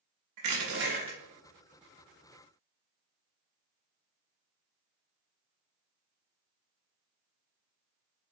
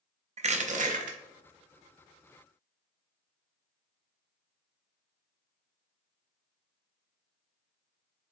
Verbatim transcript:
(no speech)